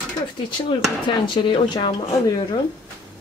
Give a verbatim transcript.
Köfte için uygun tencereyi ocağıma alıyorum.